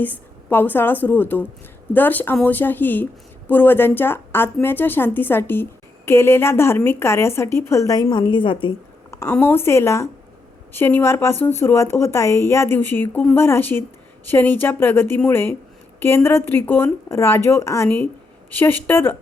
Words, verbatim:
पावसाळा सुरू होतो. दर्श अमावस्या ही पूर्वजांच्या आत्म्याच्या शांतीसाठी केलेल्या धार्मिक कार्यासाठी फलदायी मानली जाते. अमावस्येला शनिवारपासून सुरुवात होत आहे. या दिवशी कुंभ राशीत शनीच्या प्रगतीमुळे केंद्र त्रिकोण, राजयोग आणि षष्ठ